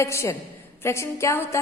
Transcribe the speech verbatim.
fraction fraction क्या होता